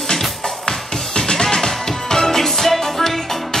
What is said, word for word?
You set free.